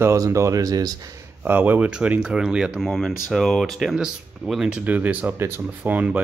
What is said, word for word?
thousand dollars is uh, where we're trading currently at the moment. So today I'm just willing to do these updates on the phone by